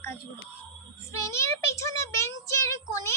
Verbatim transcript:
শ্রেণীর পেছনে বেঞ্চের কোণে